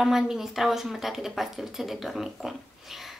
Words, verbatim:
Am administrat o jumătate de pastiluțe de dormicum.